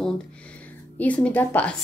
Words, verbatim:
Isso me dá paz.